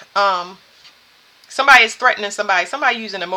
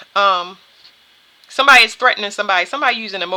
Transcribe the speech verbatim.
um, somebody is threatening somebody. Somebody using emotion.